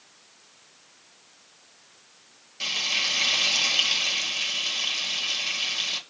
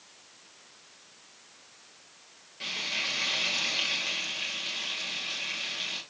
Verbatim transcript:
(no speech)